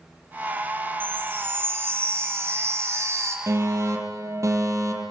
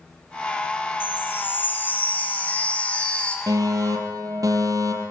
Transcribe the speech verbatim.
(no speech)